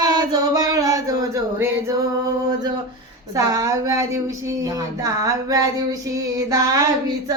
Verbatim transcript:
जो बाळा जो जो रे जो जो. सहाव्या दिवशी दहाव्या दिवशी दहावीच